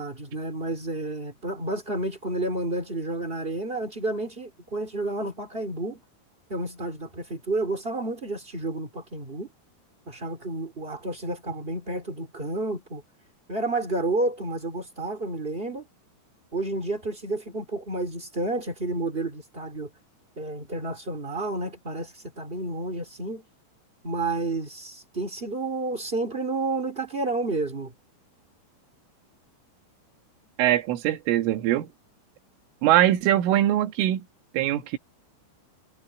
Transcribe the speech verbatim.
né? Mas é, basicamente quando ele é mandante ele joga na arena. Antigamente, quando a gente jogava no Pacaembu, é um estádio da prefeitura, eu gostava muito de assistir jogo no Pacaembu. Achava que o, a torcida ficava bem perto do campo. Eu era mais garoto, mas eu gostava, eu me lembro. Hoje em dia a torcida fica um pouco mais distante, aquele modelo de estádio é, internacional, né? Que parece que você está bem longe assim. Mas tem sido sempre no, no Itaquerão mesmo. É, com certeza, viu? Mas eu vou indo aqui. Tenho que